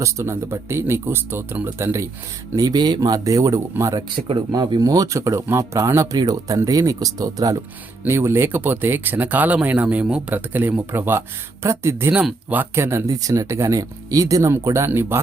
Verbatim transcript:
వస్తున్నందు బట్టి నీకు స్తోత్రములు తండ్రి. నీవే మా దేవుడు, మా రక్షకుడు, మా విమోచకుడు, మా ప్రాణప్రియుడు తండ్రి. నీకు స్తోత్రాలు. నీవు లేకపోతే క్షణకాలమైనా మేము బ్రతకలేము ప్రభా. ప్రతి దినం వాక్యాన్ని అందించినట్టుగానే ఈ దినం కూడా నీ